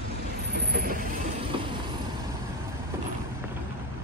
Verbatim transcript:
(no speech)